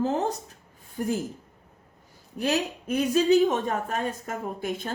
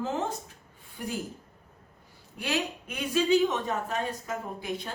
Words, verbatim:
most free, ये easily हो जाता है इसका रोटेशन